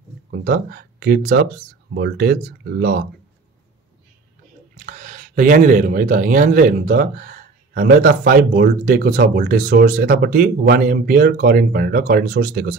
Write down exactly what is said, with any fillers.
कोणता किर्चअफ्स भोल्टेज ल। ल यहाँनिर हेरौँ है त, यहाँनिर हेर्नु त हामीलाई यता फाइभ भोल्ट दिएको छ भोल्टेज सोर्स, यतापट्टि वान एम्पियर करेन्ट भनेर करेन्ट सोर्स दिएको छ।